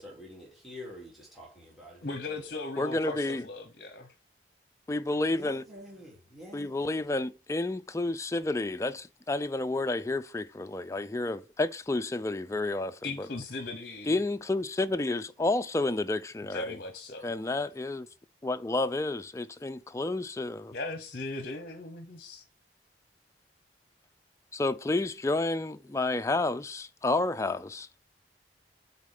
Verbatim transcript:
start reading it here, or are you just talking about it? We're going to We're going to be. Love, yeah. We believe in. Yeah. We believe in inclusivity. That's not even a word I hear frequently. I hear of exclusivity very often. Inclusivity. But inclusivity is also in the dictionary. Very much so. And that is what love is. It's inclusive. Yes, it is. So please join my house, our house,